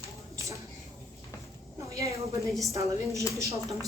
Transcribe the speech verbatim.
Все. Ну, я його би не дістала. Він вже пішов там